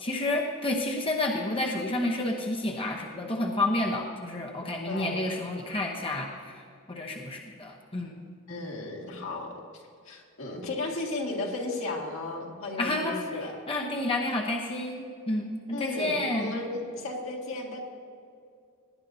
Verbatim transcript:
其实对，其实现在比如在手机上面设个提醒啊什么的都很方便的，就是 OK，明年这个时候你看一下，或者什么什么的，嗯。嗯，好，嗯，非常谢谢你的分享啊，很有意思。嗯，跟你聊天好开心，嗯，再嗯，我见。们下次再见，拜